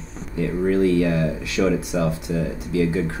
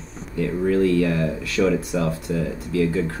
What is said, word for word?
it really uh, showed itself to, to be a good